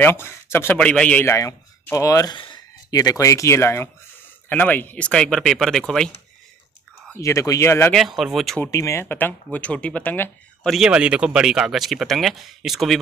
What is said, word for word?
हूँ, सबसे बड़ी भाई यही लाया हूँ। और ये देखो एक ये लाया हूँ, है ना भाई। इसका एक बार पेपर देखो भाई, ये देखो ये अलग है और वो छोटी में है पतंग, वो छोटी पतंग है। और ये वाली देखो बड़ी कागज़ की पतंग है, इसको भी